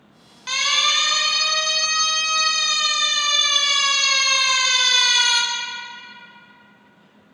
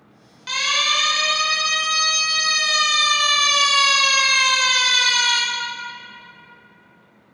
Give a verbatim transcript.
(no speech)